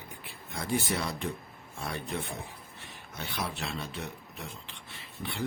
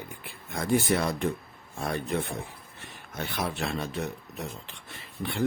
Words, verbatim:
هذه c'est à deux, à deux feuilles. هاي خارجة هنا deux, deux autres.